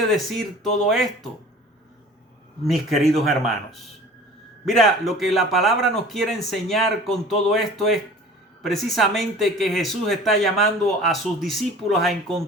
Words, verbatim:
decir todo esto, mis queridos hermanos? Mira, lo que la palabra nos quiere enseñar con todo esto es precisamente que Jesús está llamando a sus discípulos a encontrar